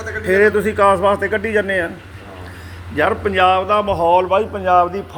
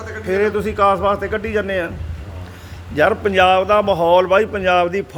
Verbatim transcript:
ਫਿਰ ਤੁਸੀਂ ਕਾਸ ਵਾਸਤੇ ਕੱਢੀ ਜਾਂਦੇ ਆ ਯਾਰ। ਪੰਜਾਬ ਦਾ ਮਾਹੌਲ ਬਾਈ, ਪੰਜਾਬ ਦੀ